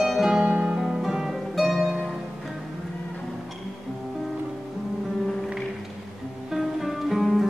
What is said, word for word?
(no speech)